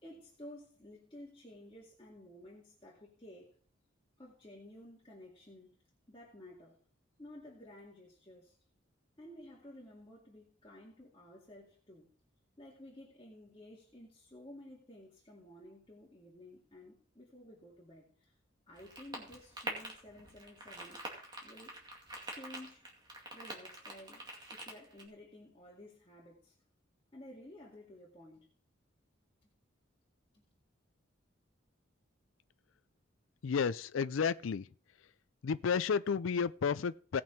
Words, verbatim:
It's those little changes and moments that we take of genuine connection that matter, not the grand gestures. And we have to remember to be kind to ourselves too. Like we get engaged in so many things from morning to evening and before we go to bed. I think this tune seven seven seven will change the lifestyle if you are inheriting all these habits. And I really agree to your point. Yes, exactly. The pressure to be a perfect